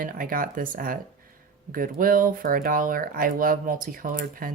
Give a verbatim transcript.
I got this at Goodwill for a dollar. I love multicolored pens.